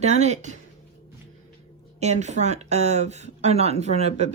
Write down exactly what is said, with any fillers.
done it in front of, or not in front of, but